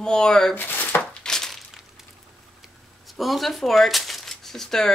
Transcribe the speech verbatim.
more spoons and forks to stir.